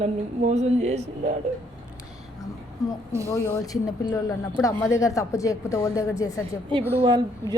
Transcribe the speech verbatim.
నన్ను మోసం చేసినాడు. ఇంకో చిన్నపిల్లలు అన్నప్పుడు అమ్మ దగ్గర తప్పు చేయకపోతే వాళ్ళ దగ్గర చేస్తారు చెప్పు. ఇప్పుడు వాళ్ళు